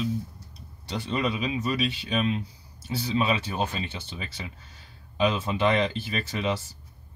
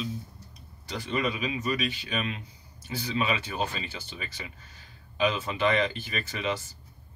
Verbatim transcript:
das Öl da drin würde ich, ähm, es ist immer relativ aufwendig, das zu wechseln. Also von daher, ich wechsle das